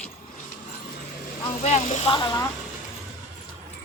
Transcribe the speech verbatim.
அங்கே போய் அங்கே போய் பார்க்கலாம்.